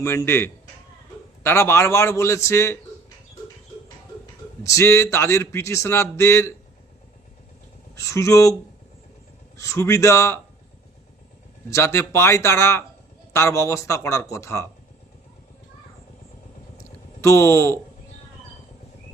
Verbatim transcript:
মুভমেন্টে তারা বারবার বলেছে যে তাদের পিটিশনারদের সুযোগ সুবিধা যাতে পায় তারা তার ব্যবস্থা করার কথা। তো